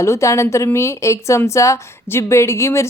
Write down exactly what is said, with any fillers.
घालू. त्यानंतर मी एक चमचा जी बेडगी मिरची